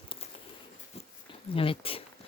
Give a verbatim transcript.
Evet.